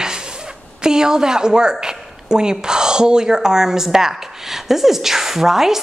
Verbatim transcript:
feel that work when you pull your arms back. This is tricep